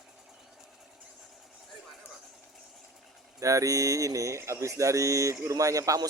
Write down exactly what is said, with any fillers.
Dari ini, habis dari rumahnya Pak Mus